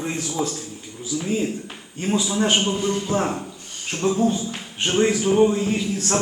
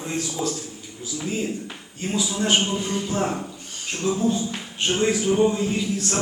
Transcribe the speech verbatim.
производственників, розумієте? Їм основне, щоб був план, щоб був живий, здоровий їхній